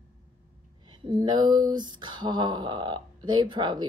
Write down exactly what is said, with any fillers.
And those call, they probably